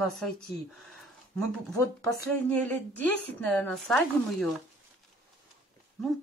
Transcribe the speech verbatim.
сойти. Мы вот последние лет десять, наверное, садим ее. Ну,